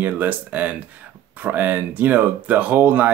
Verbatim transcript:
your list and and you know the whole nine